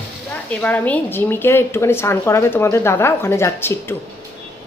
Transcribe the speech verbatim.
এবার আমি জিমিকে একটুখানি স্নান করাবে তোমাদের দাদা, ওখানে যাচ্ছি একটু।